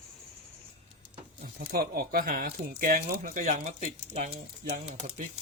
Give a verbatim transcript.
พอถอดออกก็หาถุงแกงเนาะแล้วก็ยางมาติดยางยางหนังสติ๊ก